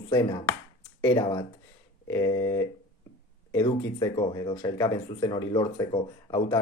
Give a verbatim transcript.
zuzena erabat e, edukitzeko edo sailkapen zuzen hori lortzeko hauta